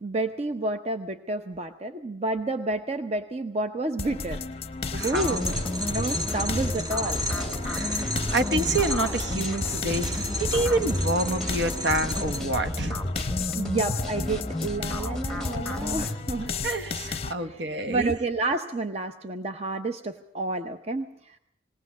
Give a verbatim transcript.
Betty bought a bit of butter, but the better Betty bought was bitter. Boom! No stumbles at all. I think so you're not a human today. Did you even warm up your tongue or what? Yup, I did. La la la la la. But Okay. okay, last one, last one, the hardest of all. Okay.